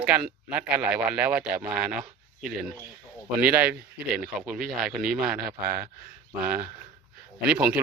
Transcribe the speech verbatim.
กันนัดกันหลายวันแล้วว่าจะมาเนาะพี่เหรียญวันนี้ได้พี่เหรียญขอบคุณพี่ชายคนนี้มากนะครับพามาอันนี้ผงชู